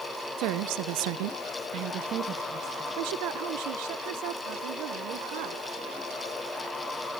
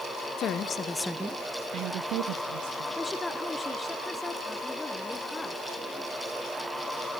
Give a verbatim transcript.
Sir, said the servant, I have a favor to ask you. When she got home, she shut herself up in her room and cried.